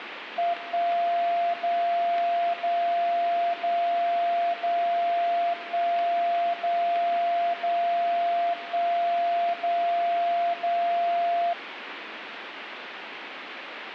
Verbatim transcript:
(no speech)